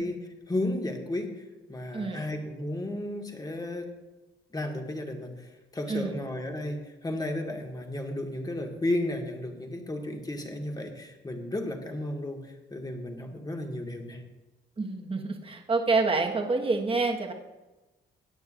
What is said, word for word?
hướng giải quyết mà Ừm. ai cũng muốn sẽ làm được với gia đình mình. Thật sự Ừm. ngồi ở đây hôm nay với bạn mà nhận được những cái lời khuyên nè, nhận được những cái câu chuyện chia sẻ như vậy, mình rất là cảm ơn luôn, bởi vì mình học được rất là nhiều điều nè. Ô kê bạn, không có gì nha, chào bạn.